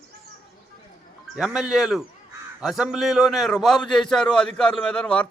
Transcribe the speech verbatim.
ఎమ్మెల్యేలు అసెంబ్లీలోనే రుబాబు చేశారు అధికారుల మీద వార్త